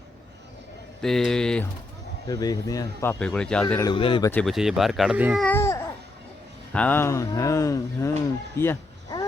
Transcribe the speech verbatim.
ਤੇ ਫਿਰ ਵੇਖਦੇ ਹਾਂ ਭਾਪੇ ਕੋਲੇ ਚੱਲਦੇ ਨਾਲੇ ਉਹਦੇ ਲਈ ਬੱਚੇ ਬੱਚੇ ਜੇ ਬਾਹਰ ਕੱਢਦੇ ਹਾਂ। ਹਾਂ ਹਾਂ ਹਾਂ ਕੀ ਆ